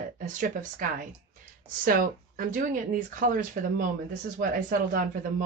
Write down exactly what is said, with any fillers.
a strip of sky. So I'm doing it in these colors for the moment. This is what I settled on for the moment.